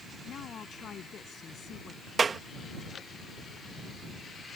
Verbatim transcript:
Now I'll try this and see what